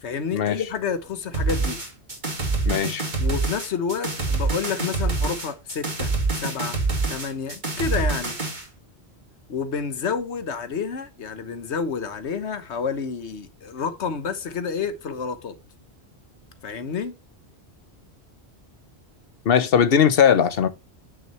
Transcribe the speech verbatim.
فاهمني؟ اي ماشي حاجه تخص الحاجات دي. ماشي وفي نفس الوقت بقول لك مثلا حروفها ستة سبعة تمانية كده يعني، وبنزود عليها يعني بنزود عليها حوالي رقم بس كده ايه في الغلطات. فاهمني؟ ماشي. طب اديني مثال عشان